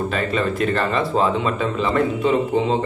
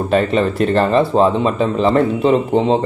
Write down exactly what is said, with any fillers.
Title வச்சுருக்காங்க. So அது மட்டும் இல்லாமல் இந்த ஒரு ப்ரோமோ